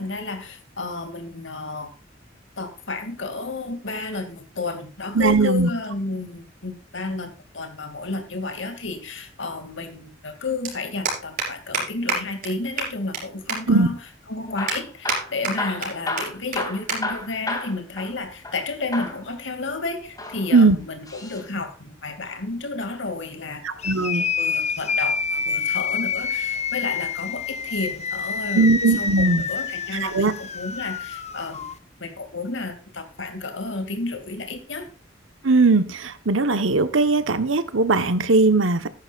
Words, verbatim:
Thành ra là, ờ, mình, ờ, tập khoảng cỡ ba lần một tuần, đó, ba cứ lần cứ, một ơ, tuần. ừm, ừm, ba lần một tuần mà mỗi lần như vậy á thì, ờ, mình, ờ, cứ phải dành tầm khoảng cỡ tiếng rưỡi, hai tiếng đấy, nói chung là cũng không có Ừm. không có quá ít để mà, gọi là, luyện. Ví dụ như trong yoga á thì mình thấy là tại trước đây mình cũng có theo lớp ấy, thì, ờ, Ừm. mình cũng được học bài bản trước đó rồi là, Học ừm, rồi. vừa vận động mà vừa thở nữa, với lại là có một ít thiền ở, ơ, sau cùng Ừm, nữa. Thành ra là hay mình á. cũng muốn là, ờ, mình cũng muốn là tập khoảng cỡ, ơ, tiếng rưỡi là ít nhất. Ừm, mình rất là hiểu cái cảm giác của bạn khi mà phải